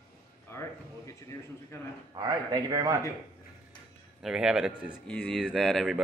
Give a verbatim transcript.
All right, we'll get you in here as soon as we can. All right, thank you very much. Thank you. There we have it. It's as easy as that, everybody.